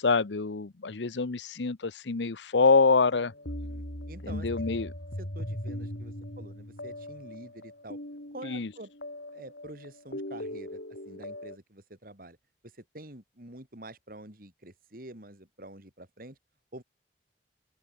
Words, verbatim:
sabe, eu às vezes eu me sinto, assim, meio fora, Uhum. Então, entendeu, esse meio setor de vendas que você falou, né, você é team leader e tal. Qual é a sua, Isso. eh, projeção de carreira, assim, da empresa que você trabalha? Você tem muito mais pra onde ir crescer, mais pra onde ir pra frente? Ou